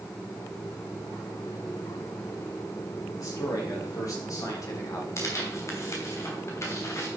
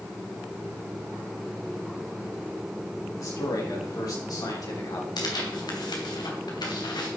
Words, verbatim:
Story had first scientific applications.